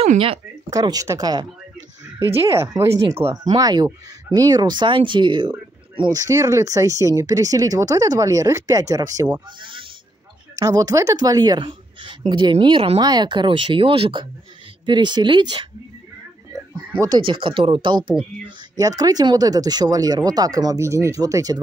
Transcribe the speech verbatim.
У меня, короче, такая идея возникла. Майю, Миру, Санти, вот, Штирлица и Сеню переселить вот в этот вольер. Их пятеро всего. А вот в этот вольер, где Мира, Майя, короче, ежик, переселить вот этих, которую толпу, и открыть им вот этот еще вольер. Вот так им объединить вот эти два.